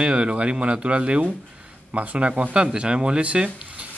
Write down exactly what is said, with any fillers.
medio del logaritmo natural de u más una constante, llamémosle c,